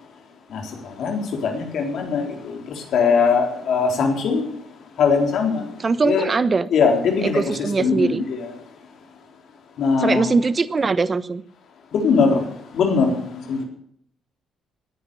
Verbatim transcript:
Nah sekarang sukanya ke yang mana gitu. Terus kayak uh, Samsung hal yang sama. Samsung dia, pun ada. Iya, dia bikin ekosistemnya sendiri. Iya. Nah, sampai mesin cuci pun ada Samsung. Benar, benar.